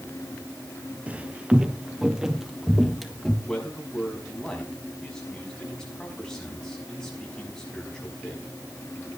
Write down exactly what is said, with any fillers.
Whether the word light is used in its proper sense in speaking of spiritual faith.